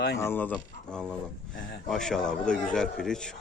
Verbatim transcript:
Aynen. Anladım, anladım. Maşallah bu da güzel piliç.